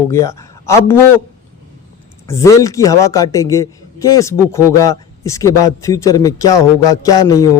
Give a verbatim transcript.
हो गया। अब वो जेल की हवा काटेंगे, केस बुक होगा, इसके बाद फ्यूचर में क्या होगा क्या नहीं होगा।